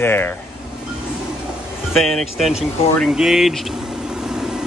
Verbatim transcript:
There. Fan extension cord engaged.